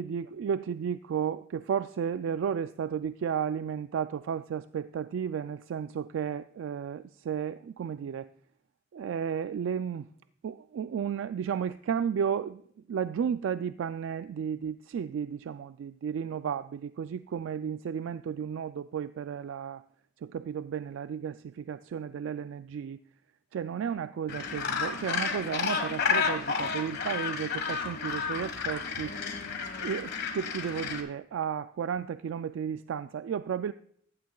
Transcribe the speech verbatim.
io ti dico che forse l'errore è stato di chi ha alimentato false aspettative, nel senso che eh, se, come dire, eh, le- un, un- diciamo, il cambio, l'aggiunta di pannelli, di, di- sì, di, diciamo, di, di rinnovabili, così come l'inserimento di un nodo poi per la, se ho capito bene, la rigassificazione dell'L N G, cioè non è una cosa che, vo- cioè è una cosa, è un'opera strategica per il paese che fa sentire i suoi effetti, e, che ti devo dire, a quaranta chilometri di distanza. Io probabilmente